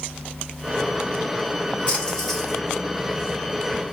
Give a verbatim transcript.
(no speech)